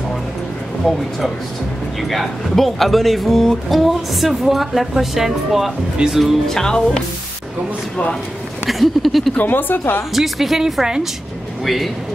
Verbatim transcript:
Holy toast. You got it. Bon, abonnez-vous. On se voit la prochaine fois. Bisous. Ciao. Comment ça va? Comment ça va? Do you speak any French? Oui.